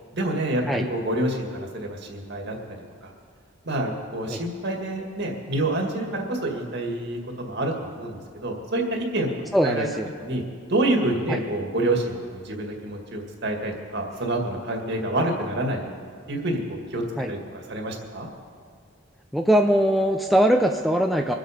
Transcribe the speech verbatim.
でもね、やっぱりはい。こうご両親からすれば心配だったりとか、まあ、こうはい。心配でね、身を案じるからこそ言いたいこともあるとは思うんですけど、そういった意見をそう伝えられたなんですよ。時に、どういう風にね、はい。こうご両親にこう自分の気持ちを伝えたりとか、その後の関係が悪くならないっていう風にこう気をつけはい。たりとかされましたか？僕はもう伝わるか伝わらないか